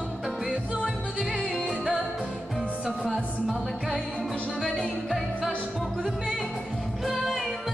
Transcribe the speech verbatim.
Só faço mal a quem, mas nunca ninguém faz pouco de mim.